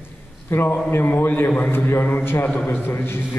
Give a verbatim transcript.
Però mia moglie, quando gli ho annunciato questa decisione,